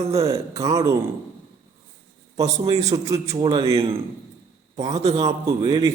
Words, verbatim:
அந்த காடும் பசுமை சுற்றுச்சூழலின் பாதுகாப்பு வேலி